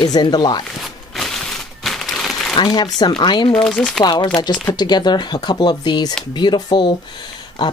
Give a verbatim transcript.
is in the lot. I have some I Am Roses flowers. I just put together a couple of these beautiful uh,